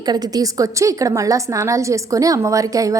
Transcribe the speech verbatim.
ఇక్కడికి తీసుకొచ్చి ఇక్కడ మళ్ళీ స్నానాలు చేసుకొని అమ్మవారికి అయ్యవారికి